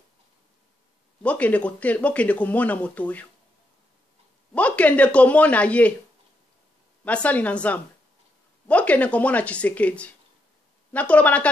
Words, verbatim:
bokende ko tel bokende ko mona moto oyo bokende ko mona ye basali na nzambe bokende ko mona Tshisekedi na koloba na